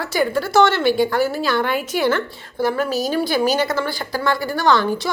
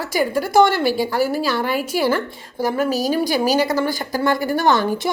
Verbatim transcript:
എടുത്തിട്ട് തോരൻ വയ്ക്കാൻ. അതിന് ഞായറാഴ്ചയാണ്. അപ്പോൾ നമ്മൾ മീനും ചെമ്മീനൊക്കെ നമ്മൾ ശക്തൻ മാർക്കറ്റിൽ നിന്ന് വാങ്ങിച്ചു.